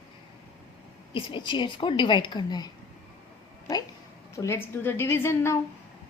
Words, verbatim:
इसमें चेयर्स को डिवाइड करना है, right. So let's do the division now.